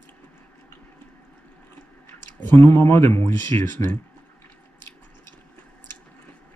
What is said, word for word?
このままでも美味しいですね。